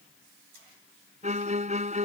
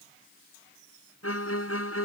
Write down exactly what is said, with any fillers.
(no speech)